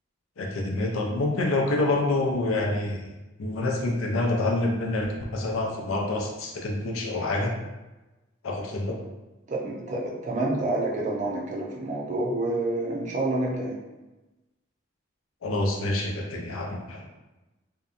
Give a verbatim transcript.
أكاديمية، طب ممكن لو كده برضه يعني، بمناسبة إن أنا بتعلم منك مثلا أقف في النهارده مثلا سكند كوتش أو حاجة، آخد خبرة. ت- ت- تمام، تعالى كده نقعد نتكلم في الموضوع وإن شاء الله نبدأ يعني. خلاص ماشي، كابتن يا حبيبي.